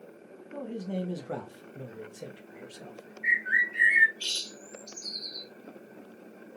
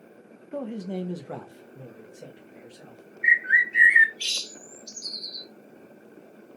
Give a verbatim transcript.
Oh, his name is Ralph, Mary accepted by herself.